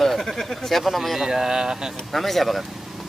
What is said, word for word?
Siapa namanya, Kang? Iya. Namanya siapa, Kang?